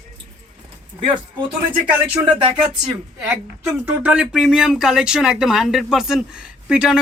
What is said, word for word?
viewers প্রথমে যে কালেকশনটা দেখাচ্ছি একদম টোটালি প্রিমিয়াম কালেকশন, একদম হান্ড্রেড পার্সেন্ট পিটানো